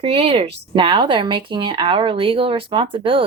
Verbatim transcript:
creators. Now they're making it our legal responsibility